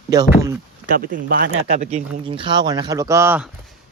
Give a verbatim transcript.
เดี๋ยวผมกลับไปถึงบ้านเนี่ยกลับไปกินคงกินข้าวก่อนนะครับแล้วก็